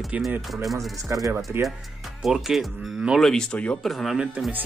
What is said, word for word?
tiene problemas de descarga de batería, porque no lo he visto yo, personalmente me